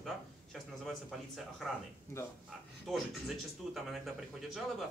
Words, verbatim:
да? Сейчас называется полиция охраны. Да. А, тоже зачастую там иногда приходят жалобы.